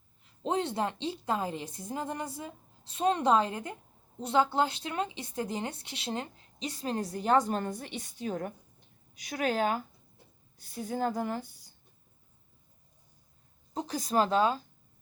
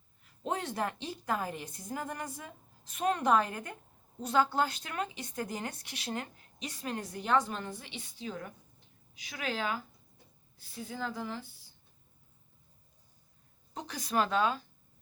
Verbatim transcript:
O yüzden ilk daireye sizin adınızı, son dairede uzaklaştırmak istediğiniz kişinin isminizi yazmanızı istiyorum. Şuraya sizin adınız, bu kısma da